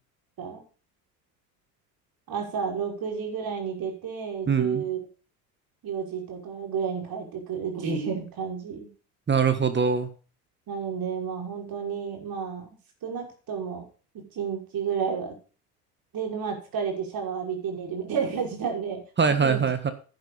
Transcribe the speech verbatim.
か、朝ろくじぐらいに出て、うん。じゅうよじとかぐらいに帰ってくるっていう感じ。なるほど。なので、まあ本当に、まあ少なくともいちにちぐらいは、で、まあ疲れてシャワー浴びて寝るみたいな感じなんで、はいはい本当はいはい。